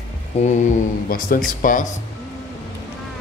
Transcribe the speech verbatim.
com bastante espaço.